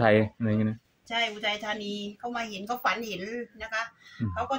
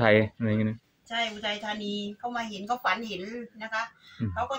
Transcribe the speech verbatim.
ไทยอะไรเงี้ยใช่อุทัยธานีเขามาเห็นเขาฝันเห็นนะคะเขาก็